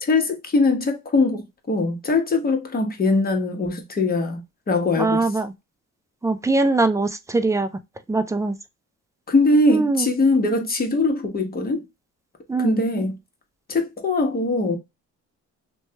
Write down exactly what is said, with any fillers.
체 스키는 체코인것 짤즈부르크랑 비엔나는 오스트리아라고 알고 아, 있어. 마, 어, 비엔나는 오스트리아 같아. 맞아, 맞아. 근데 음, 지금 내가 지도를 보고 있거든? 음. 근데 체코하고